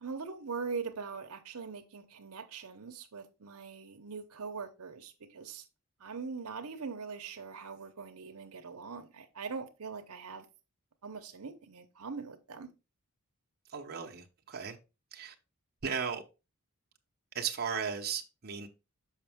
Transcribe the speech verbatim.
I'm a little worried about actually making connections with my new coworkers because I'm not even really sure how we're going to even get along. I, I don't feel like I have almost anything in common with them. Oh, really? Okay. Now, as far as, I mean,